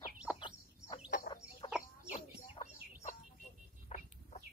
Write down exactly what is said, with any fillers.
(no speech)